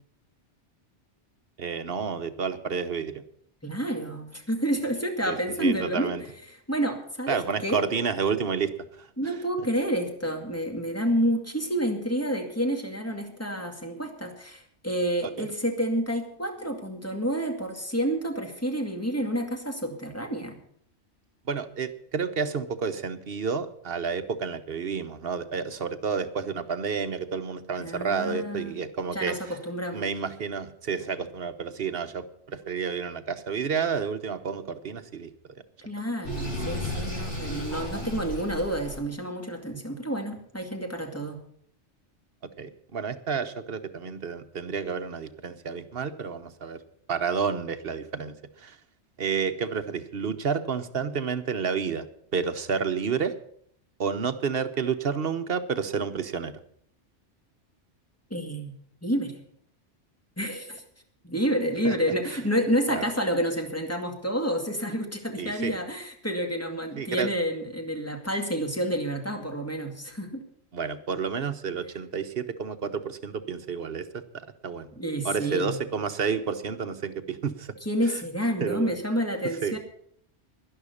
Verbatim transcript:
Eh, no, de todas las paredes de vidrio. Claro, yo, yo estaba Sí, sí, sí, pensando en lo mismo. totalmente. Bueno, Claro, ¿sabes pones qué? cortinas de último y listo. No puedo creer esto, me, me da muchísima intriga de quiénes llenaron estas encuestas. Eh, el Ok. setenta y cuatro punto nueve por ciento prefiere vivir en una casa subterránea. Bueno, eh, creo que hace un poco de sentido a la época en la que vivimos, ¿no? De- eh, sobre todo después de una pandemia, que todo el mundo estaba encerrado y esto, Ah, y es como ya nos que me acostumbramos. imagino, sí, se acostumbra, pero sí, no, yo preferiría vivir en una casa vidriada, de última pongo cortinas y listo, digamos, ya está. Claro, sí, sí, no, no, no tengo ninguna duda de eso, me llama mucho la atención, pero bueno, hay gente para todo. Ok, bueno, esta yo creo que también te- tendría que haber una diferencia abismal, pero vamos a ver para dónde es la diferencia. Eh, ¿qué preferís? ¿Luchar constantemente en la vida, pero ser libre? ¿O no tener que luchar nunca, pero ser un prisionero? Eh, libre, libre, libre. ¿No, no, no es Claro. acaso a lo que nos enfrentamos todos, esa lucha Y diaria, sí, pero que nos sí, creo. mantiene en, en la falsa ilusión de libertad, por lo menos? Bueno, por lo menos el ochenta y siete coma cuatro por ciento piensa igual. Eso está, está bueno. Y Ahora ese doce sí, coma seis por ciento no sé qué piensa. ¿quiénes serán, no? Pero Me bueno, llama la atención. sí.